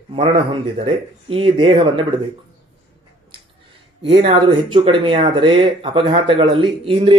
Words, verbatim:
ಮರಣ ಹೊಂದಿದರೆ ಈ ದೇಹವನ್ನು ಬಿಡಬೇಕು. ಏನಾದರೂ ಹೆಚ್ಚು ಕಡಿಮೆಯಾದರೆ ಅಪಘಾತಗಳಲ್ಲಿ ಇಂದ್ರಿಯ